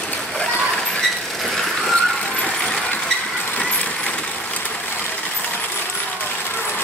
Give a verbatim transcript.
(no speech)